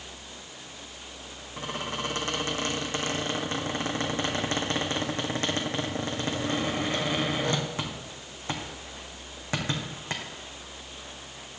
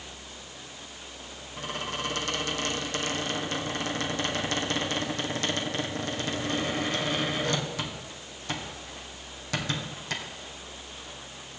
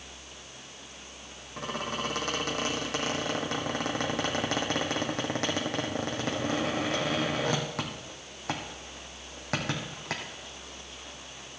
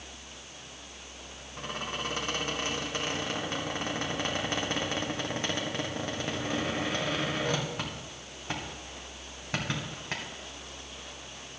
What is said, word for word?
(no speech)